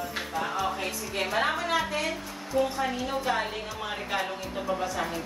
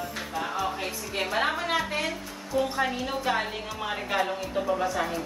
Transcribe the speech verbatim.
Diba? Okay, sige. Malaman natin kung kanino galing ang mga regalong ito. Babasahin